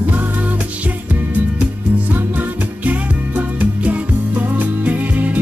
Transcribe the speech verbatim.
(no speech)